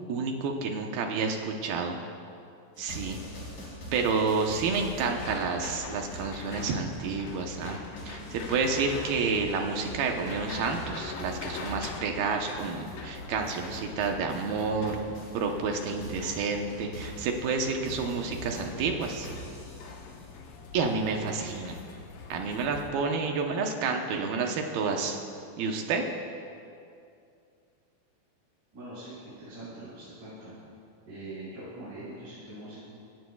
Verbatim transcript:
único que nunca había escuchado. Sí, pero sí me encantan las, las canciones antiguas. ¿Ah? Se puede decir que la música de Romeo Santos, las que son más pegadas como cancioncitas de amor, propuesta indecente, se puede decir que son músicas antiguas. Y a mí me fascina. A mí me las pone y yo me las canto, yo me las sé todas. ¿Y usted? Bueno, sí, interesante lo que usted canta. Eh, yo como le digo, yo soy de música.